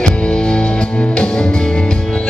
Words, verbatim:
(no speech)